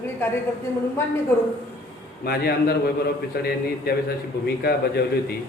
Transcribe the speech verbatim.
कार्यकर्ते म्हणून मान्य करू. माजी आमदार वैभवराव पिचड यांनी त्यावेळेस अशी भूमिका बजावली होती